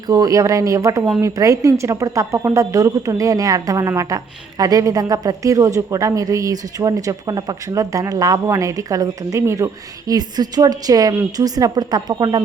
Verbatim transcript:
మీకు ఎవరైనా ఇవ్వటమో మీ ప్రయత్నించినప్పుడు తప్పకుండా దొరుకుతుంది అనే అర్థం అన్నమాట. అదేవిధంగా ప్రతిరోజు కూడా మీరు ఈ స్విచ్ వర్డ్ని చెప్పుకున్న పక్షంలో ధన లాభం అనేది కలుగుతుంది. మీరు ఈ స్విచ్ వర్డ్ చే చూసినప్పుడు తప్పకుండా